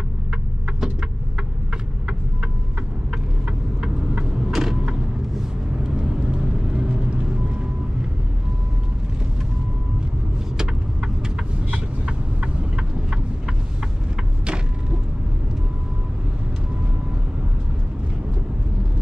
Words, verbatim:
(no speech)